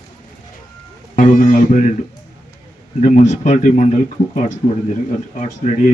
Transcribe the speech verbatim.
ఆరు వందల నలభై రెండు అంటే మున్సిపాలిటీ మండలికి కార్డ్స్ ఇవ్వడం జరిగింది. Cards ready